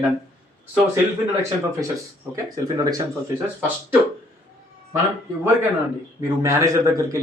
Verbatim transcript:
Done. So self introduction for freshers. Okay, self introduction for freshers. First మనం ఎవరికైనా అండి మీరు మేనేజర్ దగ్గరికి